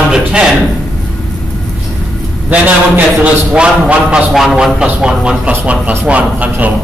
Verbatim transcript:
to ten, then I would get to list one, one plus one, one plus one, one plus one plus one until